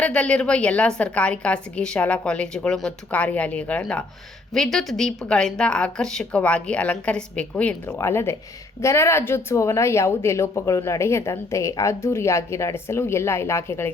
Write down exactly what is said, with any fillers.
ನಗರದಲ್ಲಿರುವ ಎಲ್ಲ ಸರ್ಕಾರಿ ಖಾಸಗಿ ಶಾಲಾ ಕಾಲೇಜುಗಳು ಮತ್ತು ಕಾರ್ಯಾಲಯಗಳನ್ನು ವಿದ್ಯುತ್ ದೀಪಗಳಿಂದ ಆಕರ್ಷಕವಾಗಿ ಅಲಂಕರಿಸಬೇಕು ಎಂದರು. ಅಲ್ಲದೆ ಗಣರಾಜ್ಯೋತ್ಸವವನ್ನು ಯಾವುದೇ ಲೋಪಗಳು ನಡೆಯದಂತೆ ಅದ್ದೂರಿಯಾಗಿ ನಡೆಸಲು ಎಲ್ಲ ಇಲಾಖೆಗಳಿಗೆ